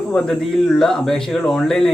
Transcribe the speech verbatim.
പദ്ധതിയിലുള്ള അപേക്ഷകൾ ഓൺലൈൻ